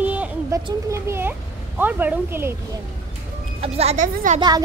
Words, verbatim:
ये बच्चों के लिए भी है और बड़ों के लिए भी है। अब ज़्यादा से ज़्यादा